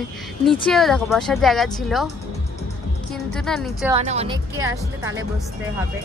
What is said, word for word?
নিচেও দেখো বসার জায়গা ছিল, কিন্তু না নিচে অনেক অনেককে আসলে তালে বসতে হবে।